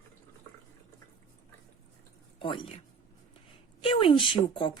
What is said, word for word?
Olha, eu enchi o copo